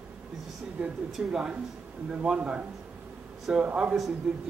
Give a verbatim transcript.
Did you see the, the two lines and then one line? So obviously the, the